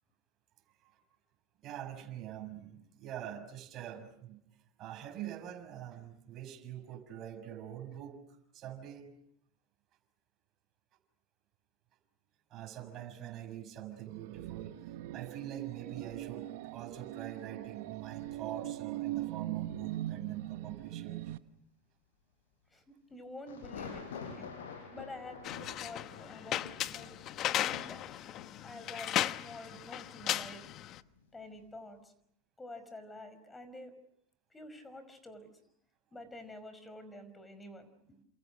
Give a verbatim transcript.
Yeah, Lakshmi. Um, yeah, just uh, uh, have you ever um, wished you could write your own book someday? Uh, sometimes when I read something beautiful, I feel like maybe I should also try writing my thoughts uh, in the form of book and then publish it. You won't believe it, but I actually thought about it many times. I write small notes in life, tiny thoughts, quotes I like, and a few short stories, but I never showed them to anyone.